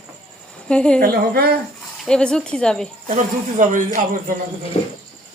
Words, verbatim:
তাহলে হবে এবার জুতি যাবে এবার জুতি যাবে আবার জানা দিতে